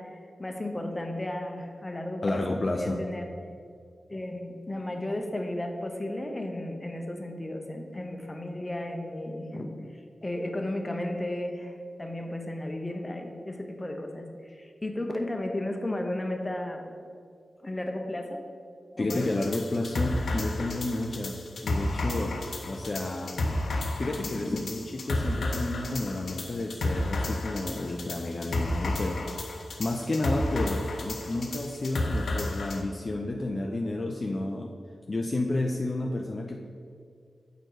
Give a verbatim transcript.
más importante a, a largo A largo plazo, es plazo. tener eh, la mayor estabilidad posible en, en esos sentidos, en, en mi familia, en mi, eh, económicamente, también pues en la vivienda, y ese tipo de cosas. Y tú cuéntame, ¿tienes como alguna meta a largo plazo? Fíjate que a largo plazo yo tengo muchas. De hecho, o sea, fíjate que desde muy chico siempre tenía como la meta de ser así como ultra mega millonario, pero más que nada por, nunca ha sido como por la ambición de tener dinero, sino yo siempre he sido una persona que